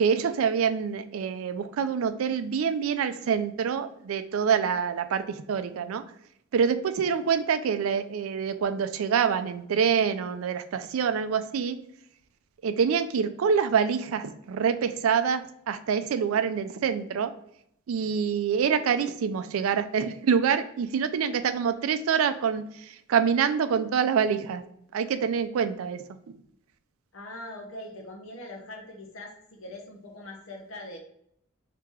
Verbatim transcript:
que ellos se habían eh, buscado un hotel bien, bien al centro de toda la, la parte histórica, ¿no? Pero después se dieron cuenta que eh, cuando llegaban en tren o de la estación, algo así, eh, tenían que ir con las valijas re pesadas hasta ese lugar en el centro, y era carísimo llegar hasta ese lugar, y si no tenían que estar como tres horas con, caminando con todas las valijas. Hay que tener en cuenta eso. Ah, ok, te conviene alojarte quizás, si querés, un poco más cerca de